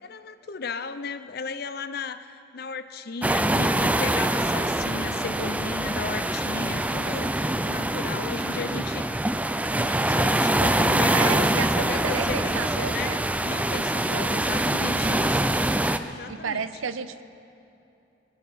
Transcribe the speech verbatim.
Era natural, né, ela ia lá na na hortinha, pegava a salsinha, a cebolinha na hortinha, pronto, natural. Hoje em dia a gente as coisas de começa cada seis anos, né, é isso, exatamente isso, E parece que a exatamente. gente